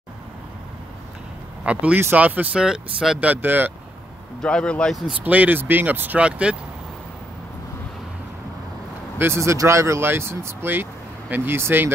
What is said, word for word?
A police officer said that the driver license plate is being obstructed. This is a driver license plate, and he's saying that